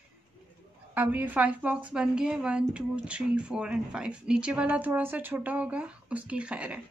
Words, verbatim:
अब ये five box बन गए, one two three four and five. नीचे वाला थोड़ा सा छोटा होगा, उसकी खैर है।